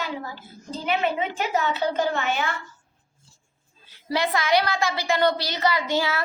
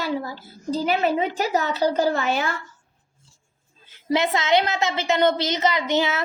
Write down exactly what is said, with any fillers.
ਧੰਨਵਾਦ ਜਿਨੇ ਮੈਨੂੰ ਇੱਥੇ ਦਾਖਲ ਕਰਵਾਇਆ। ਮੈਂ ਸਾਰੇ ਮਾਤਾ ਪਿਤਾ ਨੂੰ ਅਪੀਲ ਕਰਦੀ ਹਾਂ